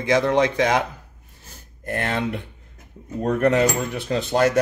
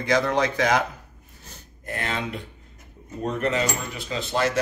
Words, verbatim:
together like that, and we're gonna we're just gonna slide that